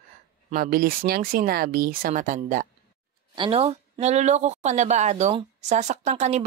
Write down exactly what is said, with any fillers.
Mabilis niyang sinabi sa matanda. Ano? Naluloko ka na ba, Adong? Sasaktan ka ni